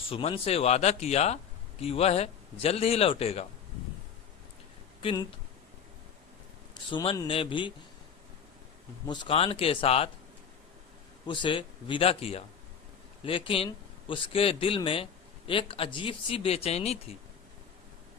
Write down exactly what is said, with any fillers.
सुमन से वादा किया कि वह जल्द ही लौटेगा, किंतु सुमन ने भी मुस्कान के साथ उसे विदा किया, लेकिन उसके दिल में एक अजीब सी बेचैनी थी।